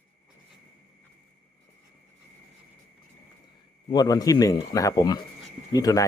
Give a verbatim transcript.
งวดวันที่หนึ่งนะครับผมมิถุนาย